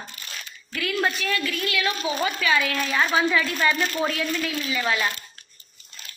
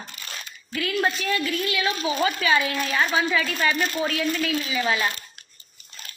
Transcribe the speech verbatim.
Green बच्चे हैं, green ले लो, बहुत प्यारे हैं यार। वन थर्टी फाइव में कोरियन में नहीं मिलने वाला।